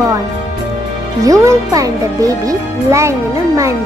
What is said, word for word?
born. You will find the baby lying in a manger.